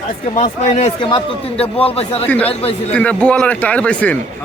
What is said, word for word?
আজকে মাছ পাইনি, আজকে মাত্র তিনটা বোয়াল পাইছি আর একটা আইর পাইছিলাম। তিনটা বোয়াল আর একটা আইর পাইছেন।